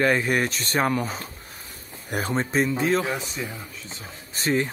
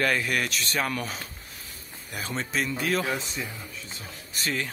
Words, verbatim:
Direi che ci siamo eh, come pendio. Anche assieme ci sono. Sì?